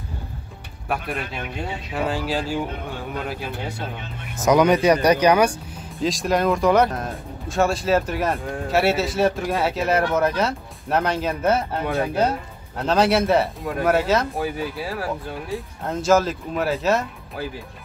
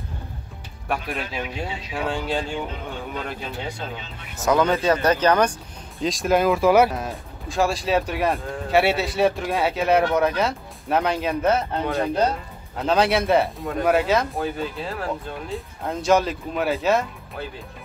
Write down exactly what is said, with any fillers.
Baxtiyor akamga, Namanganlik Umar akamga salom. Salom aytyapti akamiz. Eshitilaring o'rtoqlar, o'sha yerda ishlayib turgan, Koreyada ishlayib turgan akalari bor ekan. Namanganda, Andijonda, Namanganda Umar akam, Oybek akam, Andijonlik. Andijonlik Umar aka, Oybek.